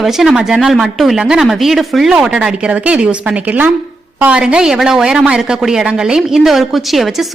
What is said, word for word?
வச்சு நம்ம ஜன்னல் மட்டும் இல்லங்க, நம்ம வீடு ஃபுல்லா ஒட்டடை அடிக்கிறதுக்கு இது யூஸ் பண்ணிக்கலாம். பாருங்க எவ்வளவு உயரமா இருக்கக்கூடிய இடங்களையும் இந்த ஒரு குச்சியை வச்சு